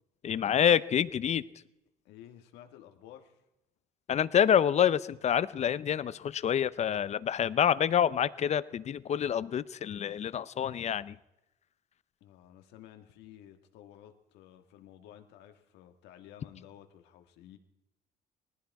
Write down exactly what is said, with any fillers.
ايه معاك؟ ايه الجديد؟ ايه سمعت الاخبار؟ انا متابع والله، بس انت عارف الايام دي انا مسحول شويه، فلما بحب باجي اقعد معاك كده بتديني كل الابديتس اللي اللي ناقصاني يعني. آه، انا سامع ان في تطورات آه، في الموضوع، انت عارف آه، بتاع اليمن دوت والحوثيين.